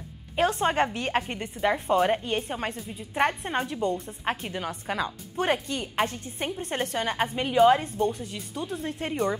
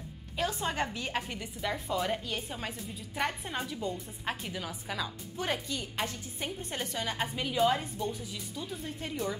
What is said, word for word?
Eu sou a Gabi, aqui do Estudar Fora, e esse é mais um vídeo tradicional de bolsas aqui do nosso canal. Por aqui, a gente sempre seleciona as melhores bolsas de estudos no exterior